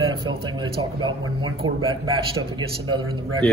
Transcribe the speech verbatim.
N F L thing where they talk about when one quarterback matched up against another in the record. Yeah.